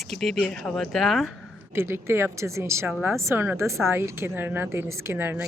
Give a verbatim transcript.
gibi bir havada birlikte yapacağız inşallah. Sonra da sahil kenarına, deniz kenarına